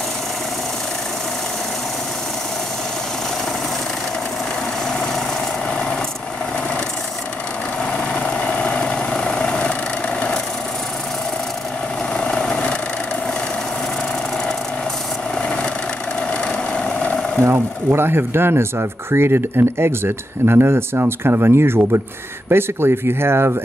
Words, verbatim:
Now, what I have done is I've created an exit, and I know that sounds kind of unusual, but basically if you have